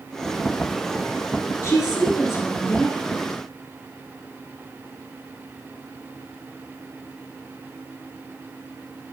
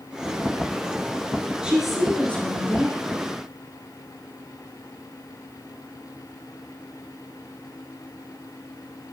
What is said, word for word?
Ci sono.